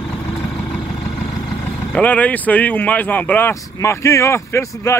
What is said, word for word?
Galera, é isso aí, mais um abraço. Marquinhos, ó, felicidade.